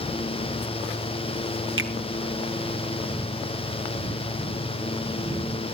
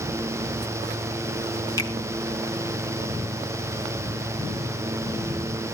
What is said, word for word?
(no speech)